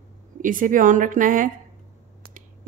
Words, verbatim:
इसे भी ऑन रखना है।